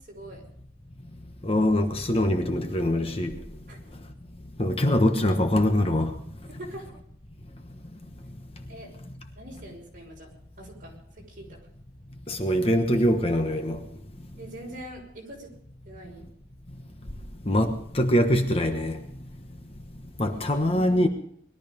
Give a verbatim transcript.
すごい。ああ、なんか素直に認めてくれるのもいるし、なんかキャラどっちなのか分かんなくなるわ。え、何してるんですか今じゃあ。あ、そっか、さっき聞いた。そう、イベント業界なのよ今。え、全然生かせてない？全く訳してないね。まあたまに